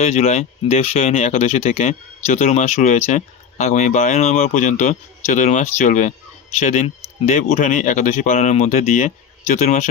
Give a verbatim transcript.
জুলাই দেবশয়নী একাদশী থেকে চতুর্মাস শুরু হয়েছে। আগামী বারোই নভেম্বর পর্যন্ত চতুর্মাস চলবে। সেদিন দেব উঠানি একাদশী পালনের মধ্যে দিয়ে চতুর্মাসের